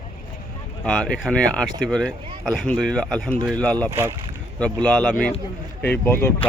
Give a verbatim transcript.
আর এখানে আসতে পারে। আলহামদুলিল্লাহ আলহামদুলিল্লাহ আল্লাহ পাক রব্বুল আলামিন এই বদর